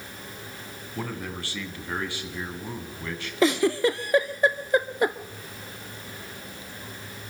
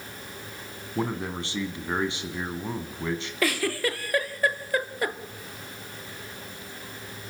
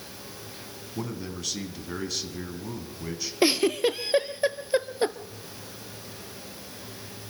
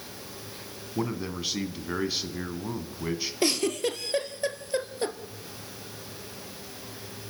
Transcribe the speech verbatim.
One of them received a very severe wound, which...